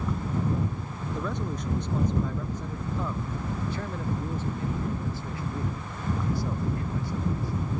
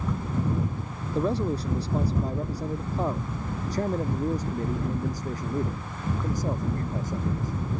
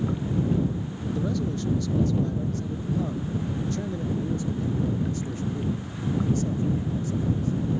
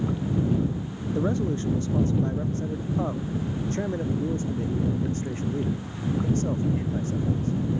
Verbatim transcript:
The resolution was sponsored by Representative Howe, chairman of the Rules Committee and administration leader, himself an anti-separatist.